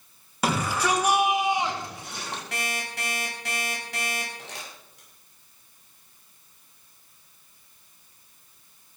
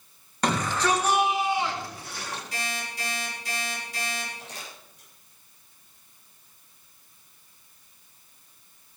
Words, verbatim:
Come on!